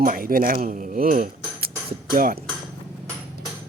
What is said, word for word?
ใหม่ด้วยนะสุดยอด